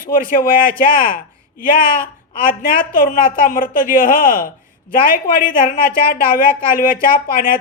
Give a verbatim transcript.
वर्ष वयाच्या या अज्ञात तरुणाचा मृतदेह जायकवाडी धरणाच्या डाव्या कालव्याच्या पाण्यात